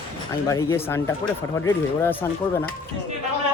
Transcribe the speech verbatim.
আমি বাড়ি গিয়ে স্নানটা করে ফটাফট রেডি হই, ওরা স্নান করবে না।